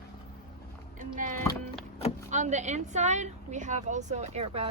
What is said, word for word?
And then on the inside, we have also airbags.